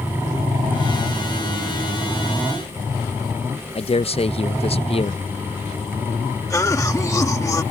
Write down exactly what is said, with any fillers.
I dare say he will disappear.